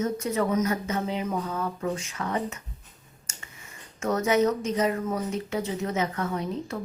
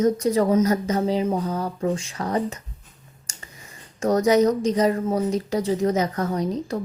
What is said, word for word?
হচ্ছে জগন্নাথ ধামের মহাপ্রসাদ। তো যাই হোক, দীঘার মন্দিরটা যদিও দেখা হয়নি, তো